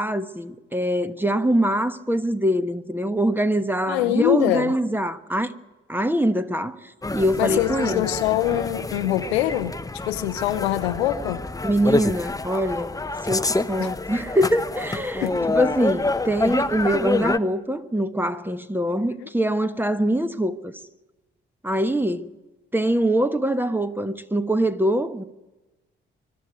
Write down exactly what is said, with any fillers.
fase é, de arrumar as coisas dele, entendeu? Organizar, ainda? reorganizar. A, ainda, tá? E eu Mas falei vocês usam só um, um roupeiro? Tipo assim, só um guarda-roupa? Menina, olha, se eu te conto. Tipo assim, tem o meu guarda-roupa no quarto que a gente dorme, que é onde tá as minhas roupas. Aí tem um outro guarda-roupa, tipo, no corredor